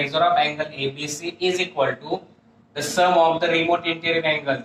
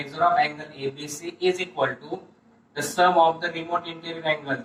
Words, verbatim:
Of angle A B C is equal to the sum of the remote interior angles.